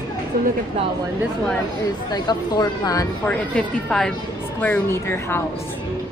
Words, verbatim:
So look at that one. This one is like a floor plan for a fifty-five square meter house.